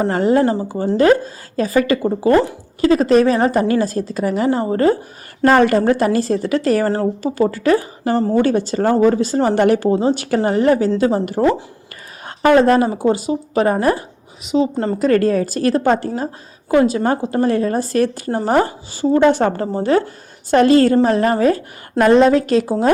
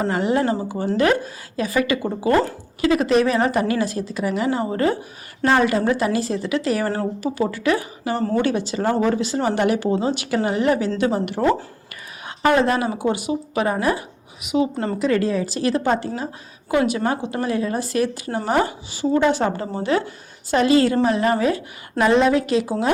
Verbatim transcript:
நல்லா நமக்கு வந்து எஃபெக்ட் கொடுக்கும். இதுக்கு தேவையான தண்ணி நான் சேர்த்துக்கிறேங்க. நான் ஒரு நாலு டம்ளர் தண்ணி சேர்த்துட்டு தேவையான உப்பு போட்டுட்டு நம்ம மூடி வச்சிடலாம். ஒரு விசில் வந்தாலே போதும், சிக்கன் நல்லா வெந்து வந்துடும். அவ்வளோதான், நமக்கு ஒரு சூப்பரான சூப் நமக்கு ரெடி ஆகிடுச்சு. இது பார்த்திங்கன்னா கொஞ்சமாக கொத்தமல்லி இலையெல்லாம் சேர்த்துட்டு நம்ம சூடாக சாப்பிடும் போது சளி இருமல்லாவே நல்லாவே கேட்குங்க.